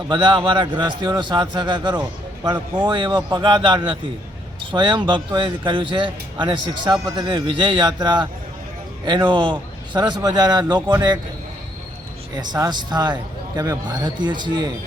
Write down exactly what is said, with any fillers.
બધા અમારા ગ્રહસ્થીઓનો સાથ સહકાર કરો, પણ કોઈ એવો પગારદાર નથી, સ્વયં ભક્તોએ કર્યું છે. અને શિક્ષાપત્રની વિજય યાત્રા એનો સરસ મજાના લોકોને એક અહેસાસ થાય કે અમે ભારતીય છીએ.